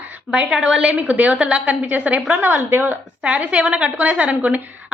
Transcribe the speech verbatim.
బయట ఆడవాళ్ళే మీకు దేవతల్లాగా కనిపించేస్తారు. ఎప్పుడన్నా వాళ్ళు దేవ శారీస్ ఏమైనా కట్టుకునేసారనుకోండి,